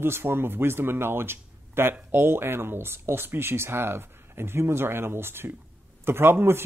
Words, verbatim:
oldest form of wisdom and knowledge that all animals, all species have, and humans are animals too. The problem with